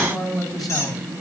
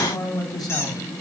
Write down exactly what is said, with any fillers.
Or like a salad.